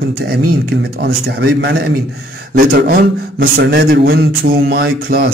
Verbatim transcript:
كنت أمين. كلمة honest يا حبايبي معنى أمين. later on Mister نادر went to my class.